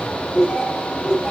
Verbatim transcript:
(no speech)